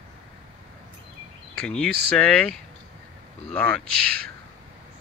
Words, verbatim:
Can you say lunch?